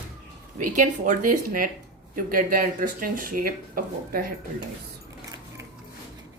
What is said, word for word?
We can fold this net to get the interesting shape of what the head builder is.